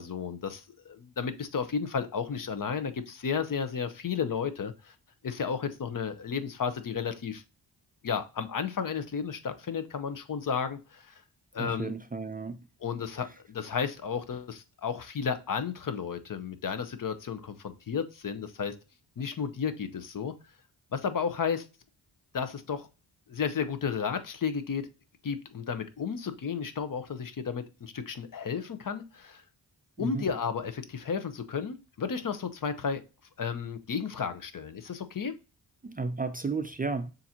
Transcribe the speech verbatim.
So, und das damit bist du auf jeden Fall auch nicht allein. Da gibt's sehr, sehr, sehr viele Leute. Ist ja auch jetzt noch 'ne Lebensphase, die relativ, ja, am Anfang eines Lebens stattfindet, kann man schon sagen. Auf jeden Ähm, Fall, ja. und das ha das heißt auch, dass auch viele andere Leute mit deiner Situation konfrontiert sind. Das heißt, nicht nur dir geht es so. Was aber auch heißt, dass es doch sehr, sehr gute Ratschläge geht gibt, um damit umzugehen. Ich glaube auch, dass ich dir damit 'n Stückchen helfen kann. Um dir Mhm. aber effektiv helfen zu können, würde ich noch so zwei, drei f ähm, Gegenfragen stellen. Ist das okay? A absolut, ja.